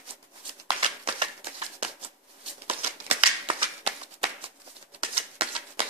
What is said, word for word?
(no speech)